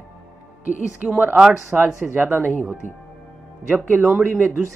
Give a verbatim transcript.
कि इसकी उम्र आठ साल से ज़्यादा नहीं होती, जबकि लोमड़ी में दूसरी